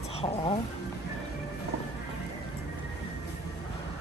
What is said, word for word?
草。